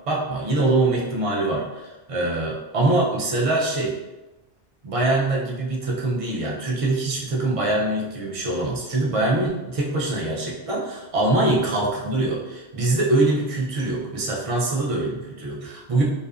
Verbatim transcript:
Bakma, yine olamama ihtimali var. Ee, ama mesela şey, Bayern gibi bir takım değil yani. Türkiye'deki hiçbir takım Bayern Münih gibi bir şey olamaz. Çünkü Bayern Münih tek başına gerçekten Almanya'yı kalkındırıyor. Bizde öyle bir kültür yok. Mesela Fransa'da da öyle bir kültür yok. Bugün